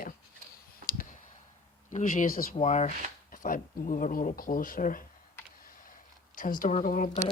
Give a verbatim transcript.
Yeah. Usually it's this wire. If I move it a little closer, it tends to work a little better.